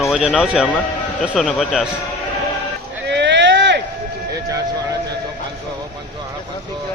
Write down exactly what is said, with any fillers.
વજન આવશે આમાં છસો ને પચાસ.